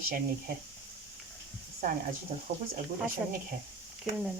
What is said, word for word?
عشان نكهة. بس أنا أجيب الخبز أقول عشان نكهة. كلنا